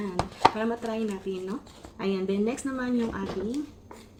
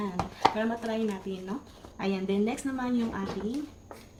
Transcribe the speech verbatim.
Para matry natin, no? Ayan. Then, next naman yung ating